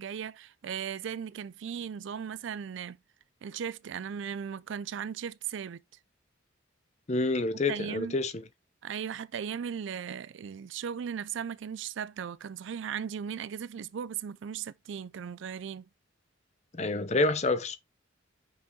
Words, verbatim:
جايه. آه، زي ان كان في نظام مثلا الشيفت، انا م- ما كانش عندي شيفت ثابت. امم حتى ايام روتيشن. ايوه، حتى ايام ال- الشغل نفسها ما كانش ثابته، وكان صحيح عندي يومين اجازه في الاسبوع بس ما كانوش ثابتين، كانوا متغيرين. ايوه، طريقه وحشه قوي في الشغل.